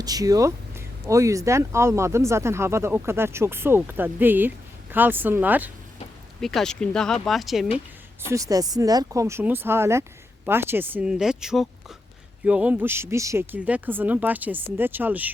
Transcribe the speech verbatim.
açıyor. O yüzden almadım. Zaten hava da o kadar çok soğuk da değil. Kalsınlar. Birkaç gün daha bahçemi süslesinler. Komşumuz halen bahçesinde çok yoğun bu bir şekilde kızının bahçesinde çalışıyor.